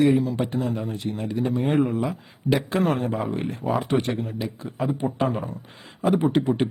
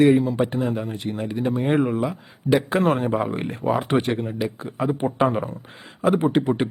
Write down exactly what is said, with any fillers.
കഴിയുമ്പം പറ്റുന്നത് എന്താണെന്ന് വെച്ച് കഴിഞ്ഞാൽ ഇതിൻ്റെ മേളിലുള്ള ഡെക്ക് എന്ന് പറഞ്ഞ ഭാഗമില്ലേ, വാർത്ത് വെച്ചേക്കുന്ന ഡെക്ക്, അത് പൊട്ടാൻ തുടങ്ങും. അത് പൊട്ടി പൊട്ടി